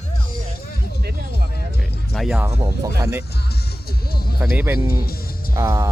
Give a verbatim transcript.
นายยาวครับผมสองคันนี้คันนี้เป็นอ่า